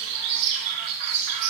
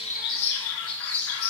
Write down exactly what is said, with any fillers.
(no speech)